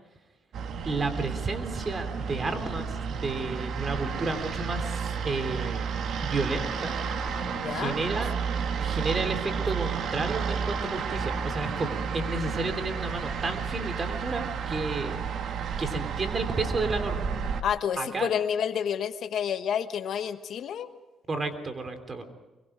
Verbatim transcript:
la presencia de armas de una cultura mucho más eh, violenta genera, genera el efecto contrario en cuanto a justicia. O sea, es como, es necesario tener una mano tan firme y tan dura que, que se entienda el peso de la norma. Ah, ¿tú decís Acá, por el nivel de violencia que hay allá y que no hay en Chile? Correcto, correcto.